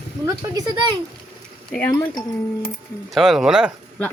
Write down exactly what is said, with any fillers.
Bunot pag isa day. Kaya amon to. Sama mo na.